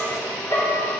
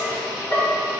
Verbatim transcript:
(no speech)